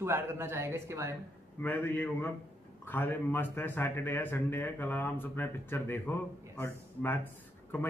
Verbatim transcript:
तू ऐड करना चाहेगा इसके बारे में? मैं तो ये कहूँगा खाली मस्त है, सैटरडे है, संडे है, कल आराम से अपना पिक्चर देखो yes. और मैच को मैं